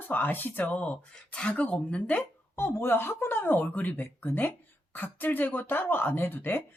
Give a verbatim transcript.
아시죠? 자극 없는데 어 뭐야 하고 나면 얼굴이 매끈해? 각질 제거 따로 안 해도 돼?